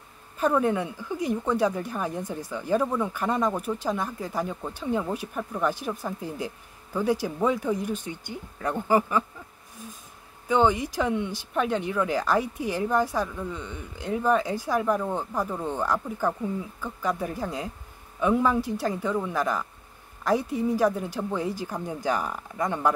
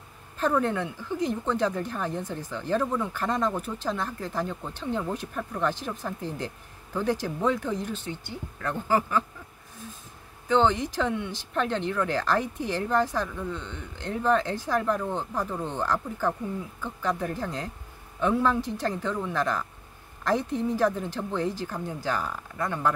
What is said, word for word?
팔월에는 흑인 유권자들 향한 연설에서 여러분은 가난하고 좋지 않은 학교에 다녔고 청년 오십팔 퍼센트가 실업 상태인데 도대체 뭘 더 이룰 수 있지? 라고. 또 이천십팔 년 일월에 아이티 엘살바도르 아프리카 국가들을 향해 엉망진창인 더러운 나라, 아이티 이민자들은 전부 에이즈 감염자라는 말을